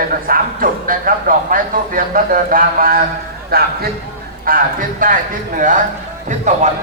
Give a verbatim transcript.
เป็นสามจุดนะครับดอกไม้ทูบเทียนก็เดินทางมาจากทิศอ่าทิศใต้ทิศเหนือทิศตะวัน